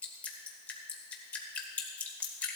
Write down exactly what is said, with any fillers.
(no speech)